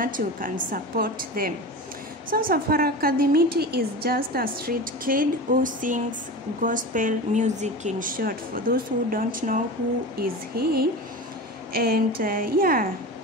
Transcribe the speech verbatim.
that you can support them. So Safari Kadhimiti is just a street kid who sings gospel music in short. For those who don't know who is he, and uh, yeah,